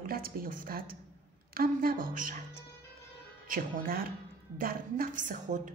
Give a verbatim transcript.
دولت بیفتد غم نباشد که هنر در نفس خود